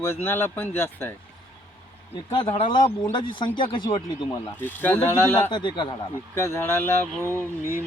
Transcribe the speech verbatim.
वजनाला पण जास्त आहे। एका झाडाला बोंडाची संख्या कशी वाटली तुम्हाला? एका झाडाला एका झाडाला एका झाडाला भाऊ मी